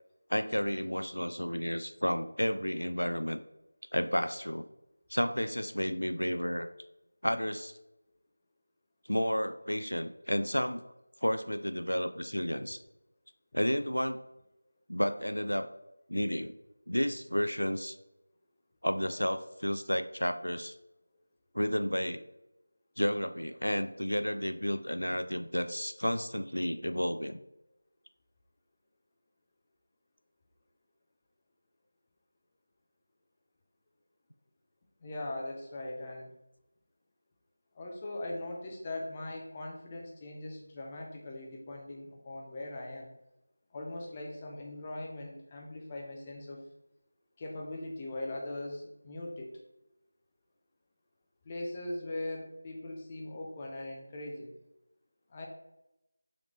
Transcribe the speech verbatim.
I carry emotional souvenirs from every environment I pass through. Some places made me braver, others more patient, and some forced me to develop resilience. I didn't want, but ended up needing. These versions of the self feels like chapters written by geography, and together they build a narrative that's constantly evolving. Yeah, that's right. And also, I noticed that my confidence changes dramatically depending upon where I am. Almost like some environment amplify my sense of capability while others mute it. Places where people seem open and encouraging. I